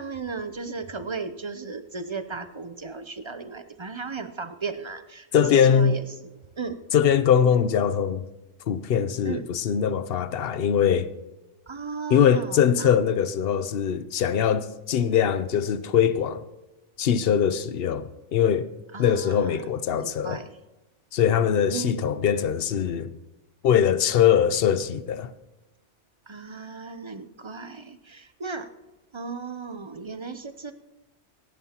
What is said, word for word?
上面呢，就是可不可以就是直接搭公交去到另外地方，它会很方便吗？这边也是，嗯，这边公共交通普遍是不是那么发达？嗯、因为。因为政策那个时候是想要尽量就是推广汽车的使用，因为那个时候美国造车，啊、所以他们的系统变成是为了车而设计的。啊，难怪。那哦，原来是这